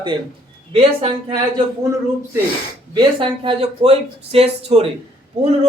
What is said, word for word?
बे संख्या जो पूर्ण रूप से बे संख्या जो कोई शेष छोड़े पूर्ण रूप